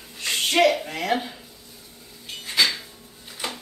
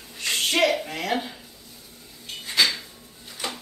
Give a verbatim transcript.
Shit, man.